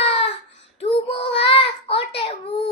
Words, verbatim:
tubuh